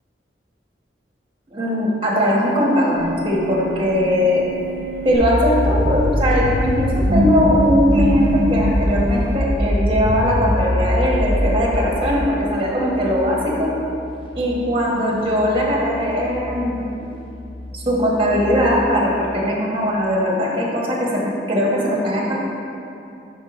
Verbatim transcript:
Mm, a través de contacto, sí, porque si lo haces tú, o sea, incluso tengo un cliente que anteriormente él llevaba la contabilidad de él, y hacía las declaraciones porque sabía como que lo básico, y cuando yo le agarré em, su contabilidad, para, porque él me dijo, no, bueno, de verdad que hay cosas que se, creo que se me están escapando.